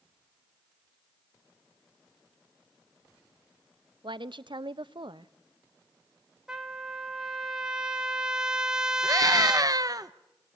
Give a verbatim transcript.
Why didn't you tell me before?